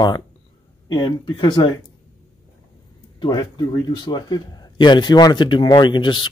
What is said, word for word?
font. And because I, do I have to do redo selected? Yeah, and if you wanted to do more, you can just